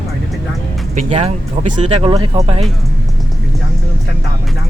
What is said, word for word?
หน่อยนี่เป็นยางเป็นยางเขาไปซื้อได้ก็ลดให้เขาไปเป็นยางเดิมสแตนดาร์ดยาง